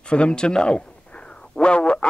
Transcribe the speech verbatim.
for them to know? Well,